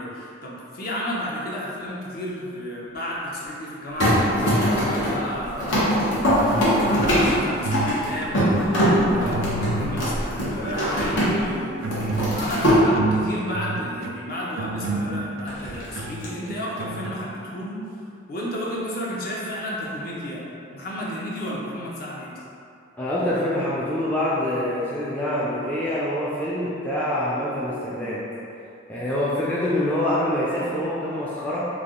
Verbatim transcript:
طب في عمل بعد كده افلام كتير بعد ما صحيت في الجامعه كتير بعد يعني بعد ما بس انت ايه اكتر فيلم حبيته وانت وجهة نظرك انت شايف فعلا ككوميديا محمد هنيدي ولا محمد سعد؟ انا اكتر فيلم حبيته له بعد سنة الجامعة الأمريكية هو فيلم بتاع همام في امستردام. يعني هو فكرته ان هو قبل ما يسافر هو كان مسخرة